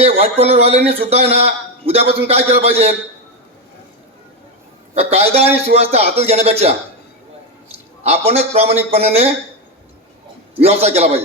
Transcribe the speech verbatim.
White collar वाल्यांनी सुद्धा आहे ना उद्यापासून काय केलं पाहिजे, कायदा आणि सुव्यवस्था हातात घेण्यापेक्षा आपणच प्रामाणिकपणाने व्यवसाय केला पाहिजे.